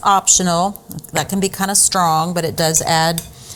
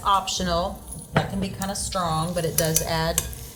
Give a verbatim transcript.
optional. That can be kind of strong, but it does add